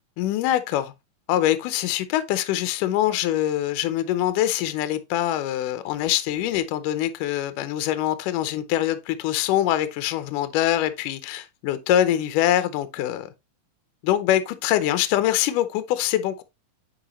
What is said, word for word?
Mmh, d'accord. Ah bah, écoute, c'est super parce que justement je je me demandais si je n'allais pas, heu, en acheter une étant donné que, bah, nous allons entrer dans une période plutôt sombre avec le changement d'heure et puis l'automne et l'hiver donc heu, donc bah, écoute très bien. Je te remercie beaucoup pour ces bons